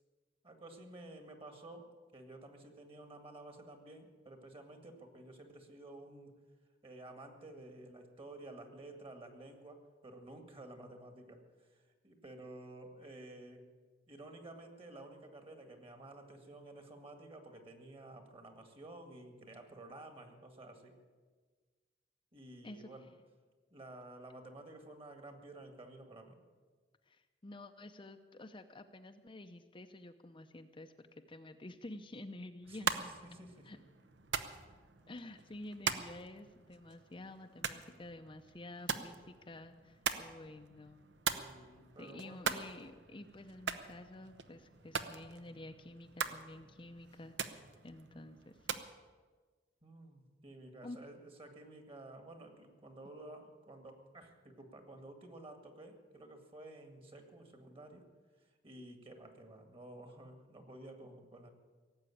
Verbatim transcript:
Algo así me, me pasó, que yo también sí tenía una mala base también, pero especialmente porque yo siempre he sido un eh, amante de la historia, las letras, las lenguas, pero nunca de la matemática. Y- Pero eh, irónicamente la única carrera que me llamaba la atención era informática porque tenía programación y crear programas y cosas así. Y Eso. bueno, la, la matemática fue una gran piedra en el camino para mí. No, eso, o sea, apenas me dijiste eso, yo como así, entonces, ¿por qué te metiste en ingeniería? Si ingeniería es demasiada matemática, demasiada física, uy, no. Sí, Sí, pero y, bueno. y, y pues en mi caso, pues que estudié ingeniería química, también química, entonces sí. Mm, química, esa, Un- esa química, bueno, cuando, uno- cuando, ah, disculpa, cuando último la toqué, creo que fue en secu, en secundaria, y que va, que va, no, no podía con, con la